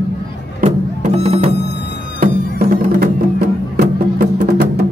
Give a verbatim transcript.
(no speech)